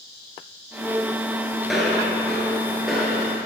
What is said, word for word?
(no speech)